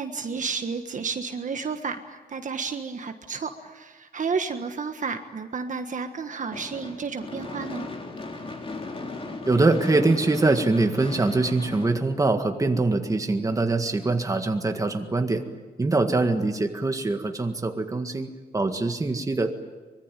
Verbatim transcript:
但其实解释权威说法，大家适应还不错。还有什么方法能帮大家更好适应这种变化呢？有的可以定期在群里分享最新权威通报和变动的提醒，让大家习惯查证再调整观点，引导家人理解科学和政策会更新，保持信息的